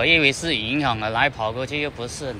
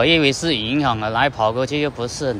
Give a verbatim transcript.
我以为是银行的，来跑过去又不是。